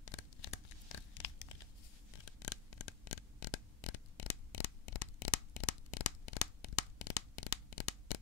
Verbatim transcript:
(no speech)